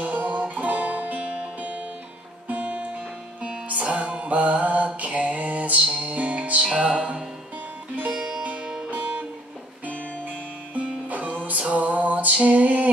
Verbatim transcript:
삭막해진 차 부서진